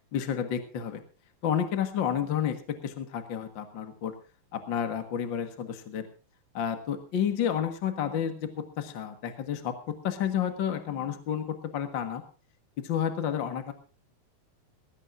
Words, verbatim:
বিষয়টা দেখতে হবে। তো অনেকের আসলে অনেক ধরনের এক্সপেকটেশন থাকে হয়তো আপনার উপর, আপনার আ পরিবারের সদস্যদের। আ তো এই যে অনেক সময় তাদের যে প্রত্যাশা, দেখা যায় সব প্রত্যাশাই যে হয়তো একটা মানুষ পূরণ করতে পারে তা না। কিছু হয়তো তাদের অনাকাঙ্ক্ষিত